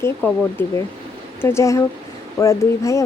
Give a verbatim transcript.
কে কবর দিবে। তো যাই হোক, ওরা দুই ভাই